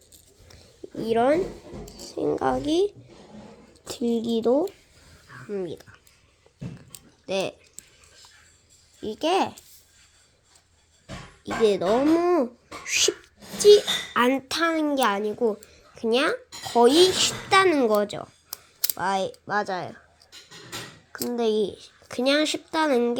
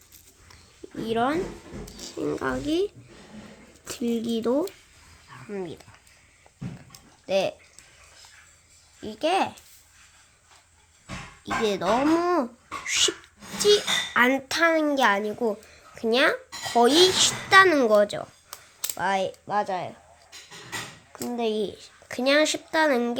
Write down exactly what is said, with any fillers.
이런 생각이 들기도 합니다. 네. 이게 이게 너무 쉽지 않다는 게 아니고 그냥 거의 쉽다는 거죠. 마, 맞아요. 근데 이 그냥 쉽다는 게